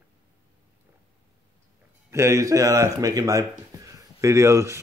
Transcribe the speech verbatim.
Yeah, you see I like making my videos.